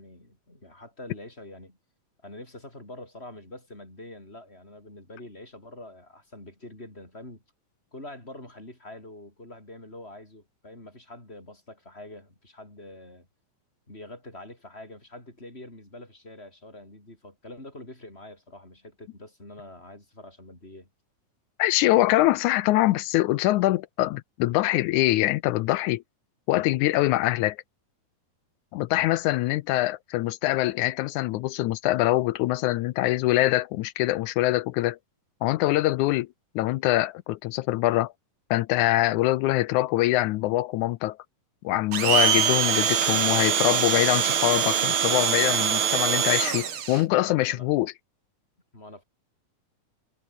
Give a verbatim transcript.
يعني حتى العيشة يعني انا نفسي اسافر بره بصراحة، مش بس ماديا، لا يعني انا بالنسبة لي العيشة بره احسن بكتير جدا، فاهم؟ كل واحد بره مخليه في حاله، كل واحد بيعمل اللي هو عايزه، فاهم؟ مفيش حد باصلك في حاجة، مفيش حد بيغتت عليك في حاجة، مفيش حد تلاقيه بيرمي زبالة في الشارع، الشوارع دي دي فالكلام ده كله بيفرق معايا بصراحة، مش حتة بس ان انا عايز اسافر عشان ماديات. ماشي، هو كلامك صح طبعا، بس قصاد ده بت- بت- بتضحي بايه؟ يعني انت بتضحي وقت كبير قوي مع اهلك، بتضحي مثلا ان انت في المستقبل، يعني انت مثلا بتبص للمستقبل اهو، بتقول مثلا ان انت عايز ولادك ومش كده ومش ولادك وكده. هو انت ولادك دول لو انت كنت مسافر بره، فانت ولادك دول هيتربوا بعيد عن باباك ومامتك وعن اللي هو جدهم وجدتهم، وهيتربوا بعيد عن صحابك، وهيتربوا بعيد عن المجتمع اللي انت عايش فيه، وممكن اصلا ما يشوفوهوش. ما انا